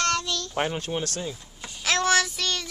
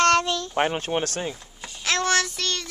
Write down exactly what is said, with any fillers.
Daddy. Why don't you want to sing? I want to see